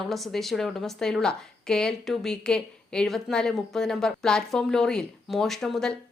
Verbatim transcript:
കുളം സ്വദേശിയുടെ ഉടമസ്ഥയിലുള്ള K L two B K എഴുപത്തിനാല് മുപ്പത് നമ്പർ പ്ലാറ്റ്ഫോം ലോറിയിൽ മോഷണം മുതൽ